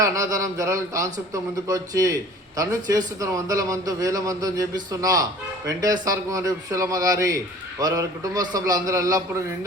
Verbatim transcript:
అన్నదానం జరగాలని కాన్సెప్ట్తో ముందుకు వచ్చి తను చేస్తున్న వందల మంది వేల మందిని చేపిస్తున్న వెంకటేశ్వర మరియు పుష్పలమ్మ గారి వారి వారి కుటుంబ సభ్యులు అందరూ ఎల్లప్పుడూ నిండు